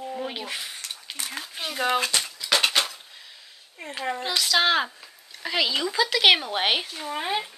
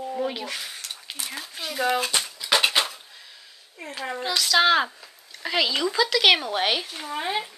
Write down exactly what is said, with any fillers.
Well, you fucking have to go. You have it. No, stop. Okay, you put the game away. You want it?